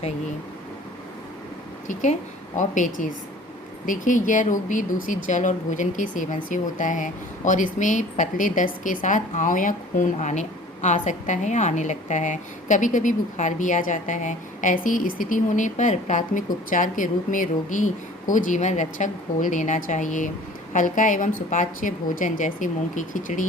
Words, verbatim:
चाहिए, ठीक है। और पेचिस, देखिए यह रोग भी दूषित जल और भोजन के सेवन से होता है और इसमें पतले दस्त के साथ आंव या खून आने आ सकता है या आने लगता है। कभी कभी बुखार भी आ जाता है। ऐसी स्थिति होने पर प्राथमिक उपचार के रूप में रोगी को जीवन रक्षक घोल देना चाहिए। हल्का एवं सुपाच्य भोजन जैसे मूंग की खिचड़ी,